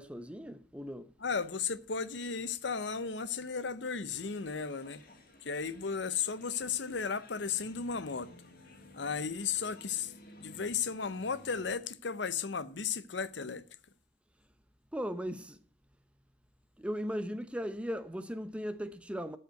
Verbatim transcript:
sozinha ou não? Ah, você pode instalar um aceleradorzinho nela, né? Que aí é só você acelerar parecendo uma moto. Aí só que de vez de ser uma moto elétrica, vai ser uma bicicleta elétrica. Pô, mas eu imagino que aí você não tem até que tirar uma